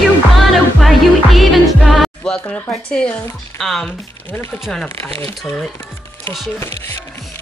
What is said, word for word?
You wanna, why you even try? Welcome to part two. Um, I'm gonna put you on a pilot toilet tissue.